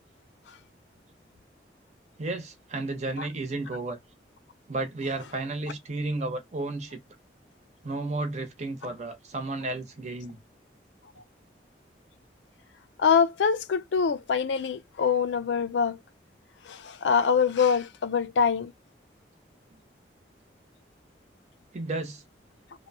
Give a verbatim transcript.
Yes, and the journey isn't over, but we are finally steering our own ship. No more drifting for uh, someone else's gain. Uh, feels good to finally own our work, uh, our worth, our time. It does.